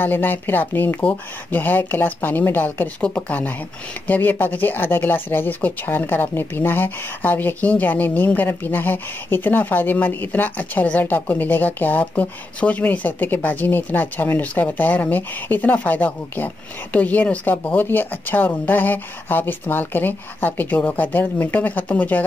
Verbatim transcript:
लेना है। फिर आपने इनको जो है एक गिलास पानी में डालकर इसको पकाना है। जब ये पक जाए, आधा गिलास रह जाए, इसको छान कर आपने पीना है। आप यकीन जाने नीम गर्म पीना है, इतना फ़ायदेमंद, इतना अच्छा रिजल्ट आपको मिलेगा कि आप सोच भी नहीं सकते कि बाजी ने इतना अच्छा हमें नुस्खा बताया और हमें इतना फ़ायदा हो गया। तो ये नुस्खा बहुत ही अच्छा और उम्दा है, आप इस्तेमाल करें, आपके जोड़ों का दर्द मिनटों में ख़त्म हो जाएगा।